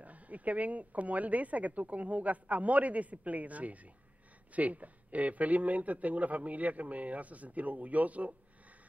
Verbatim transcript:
Y qué bien, como él dice, que tú conjugas amor y disciplina. Sí, sí. Sí, eh, felizmente tengo una familia que me hace sentir orgulloso